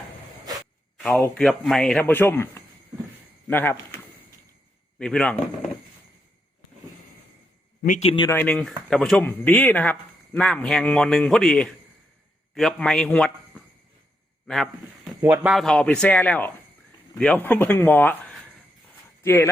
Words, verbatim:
เขาเกือบใหม่ท่านผู้ชมนะครับนี่พี่น้องมีกินอยู่หน่อยหนึ่งท่านผู้ชมดีนะครับน้ำแห้งงอนหนึ่งพอดีเกือบใหม่หวดนะครับหวดเบ้าเท่าไปแซ่แล้วเดี๋ยวมาเบิ่งหมอเจ